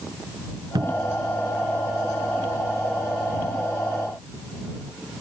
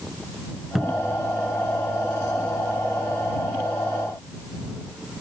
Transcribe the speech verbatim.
(no speech)